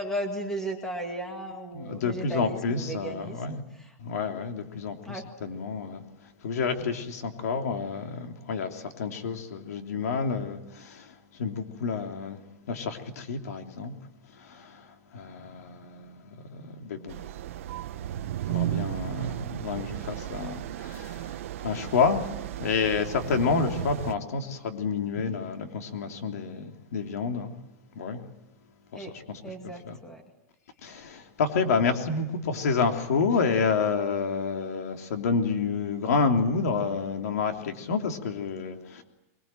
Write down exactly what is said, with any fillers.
rendu végétarien ou De plus en végétaliste ou plus, euh, véganiste. ouais. Ouais, ouais, de plus en plus Ouais. certainement. Il faut que j'y réfléchisse encore. euh, bon, il y a certaines choses, euh, j'ai du mal. euh, J'aime beaucoup la, la charcuterie, par exemple. Euh, mais bon, il faudra bien, euh, faudra que je fasse un, un choix. Et certainement, le choix pour l'instant, ce sera de diminuer la, la consommation des, des viandes. Ouais, pour ça, Et- je pense que je peux le faire. exact, ouais. Parfait, bah merci beaucoup pour ces infos et euh, ça donne du grain à moudre euh, dans ma réflexion parce que je,